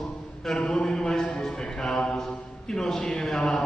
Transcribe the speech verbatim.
Perdone-nos os pecados e nos lleve a la